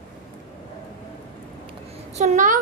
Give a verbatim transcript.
So now